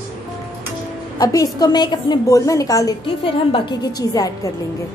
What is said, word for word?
अभी इसको मैं एक अपने बोल में निकाल देती हूँ, फिर हम बाकी की चीज़ें ऐड कर लेंगे।